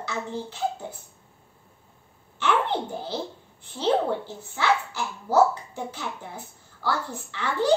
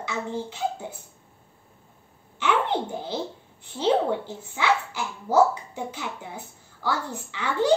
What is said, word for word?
ugly campus. Every day, she would insult and mock the cactus on his ugly